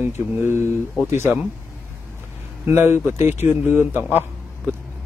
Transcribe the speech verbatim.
chủng ngư autism nơi bờ tây chuyên lươn tầng óc